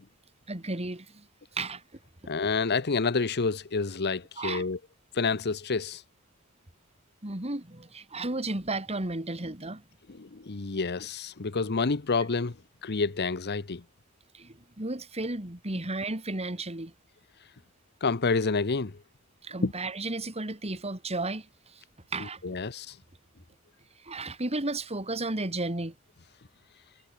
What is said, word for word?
Agreed. And I think another issue is, is like uh, financial stress. Mm-hmm. Huge impact on mental health. Huh? Yes, because money problem create the anxiety. Youth feel behind financially. Comparison again. Comparison is equal to thief of joy. Yes. People must focus on their journey.